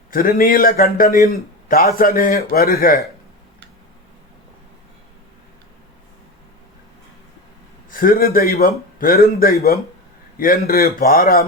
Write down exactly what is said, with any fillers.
திருநீலகண்டனின் தாசனே வருக. சிறு தெய்வம் பெருந்தெய்வம் என்று பாராமல்